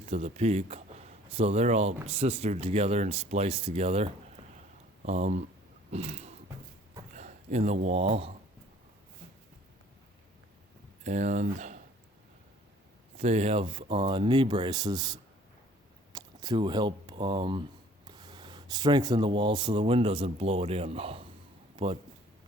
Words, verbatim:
to the peak. So they're all sistered together and spliced together um, in the wall. And they have uh, knee braces to help um, strengthen the wall so the wind doesn't blow it in. But